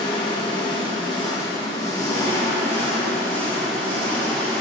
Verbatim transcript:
(no speech)